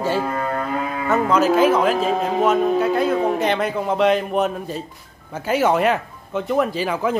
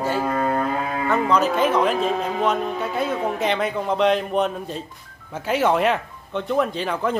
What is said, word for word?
Vậy không, bò này cấy rồi anh chị, mà em quên cái cấy con kem hay con ba bê em quên anh chị, mà cấy rồi ha. Cô chú anh chị nào có nhu